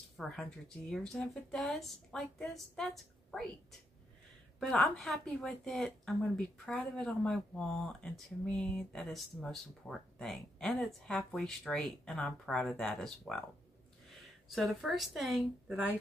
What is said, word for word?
for hundreds of years. And if it does like this, that's great. But I'm happy with it. I'm going to be proud of it on my wall. And to me, that is the most important thing. And it's halfway straight, and I'm proud of that as well. So the first thing that I